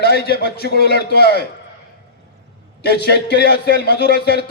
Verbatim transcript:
लढाई जे बच्चू कडू लढतोय ते शेतकरी असेल, मजूर असेल,